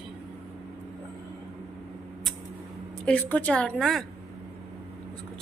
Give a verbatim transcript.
इसको चाटना।